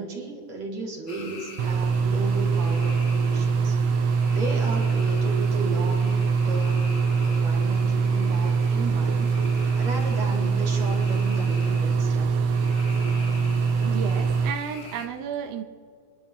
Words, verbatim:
Technology reduce waste and lower power emissions. They are created with a long-term environmental impact in mind rather than the short-term convenience, right? Yes, and another